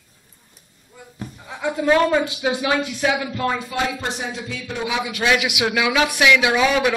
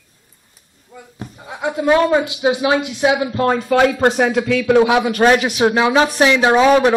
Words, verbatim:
At the moment, there's ninety-seven point five percent of people who haven't registered. Now, I'm not saying they're all with